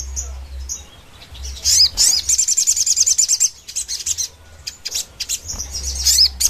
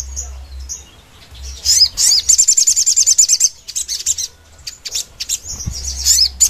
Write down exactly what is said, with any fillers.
(no speech)